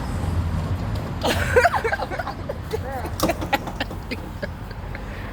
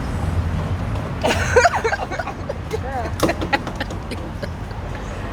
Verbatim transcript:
(no speech)